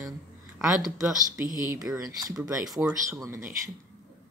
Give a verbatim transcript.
I had the best behavior in Super Bite Forest Elimination.